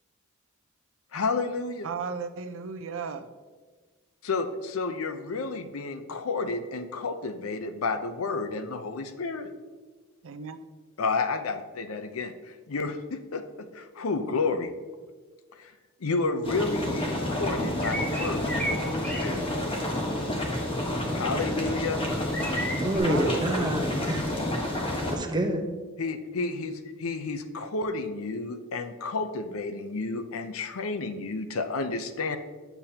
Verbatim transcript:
Hallelujah. Hallelujah. So, so you're really being courted and cultivated by the Word and the Holy Spirit. Amen. Oh, I, I got to say that again. You're, who glory. You are really being courted by the Word. Hallelujah. That's good. He, he, he's, he, he's courting you and cultivating you and training you to understand